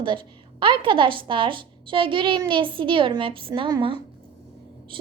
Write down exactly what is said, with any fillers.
Arkadaşlar şöyle göreyim diye siliyorum hepsini ama